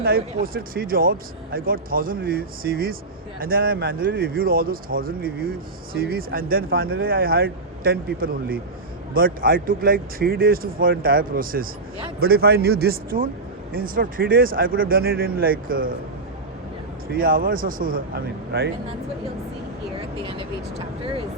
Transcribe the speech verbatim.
I posted three jobs. I got thousand C Vs, and then I manually reviewed all those thousand reviews C Vs, and then finally I hired ten people only. But I took like three days to for entire process. Yeah, but if I knew this tool, instead of three days, I could have done it in like uh, yeah. three hours or so. I mean, right? And that's what you'll see here at the end of each chapter is